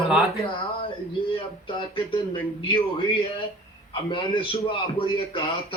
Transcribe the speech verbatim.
हालात ये अब ताकत नंगी हो गई है। अब मैंने सुबह आपको ये कहा था